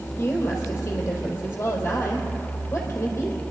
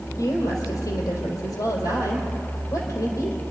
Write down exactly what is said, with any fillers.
You must have seen a difference as well as I. What can it be?